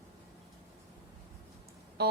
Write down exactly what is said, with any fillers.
(no speech)